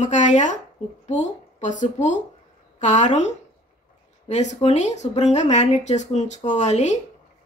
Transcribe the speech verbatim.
నిమ్మకాయ, ఉప్పు, పసుపు, కారం వేసుకొని శుభ్రంగా మ్యారినేట్ చేసుకుని ఉంచుకోవాలి.